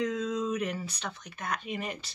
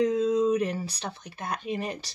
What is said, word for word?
food and stuff like that in it.